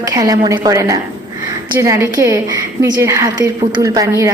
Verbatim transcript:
খেলা মনে করে না, যে নারীকে নিজের হাতের পুতুল বানিয়ে